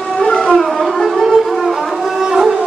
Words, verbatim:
(no speech)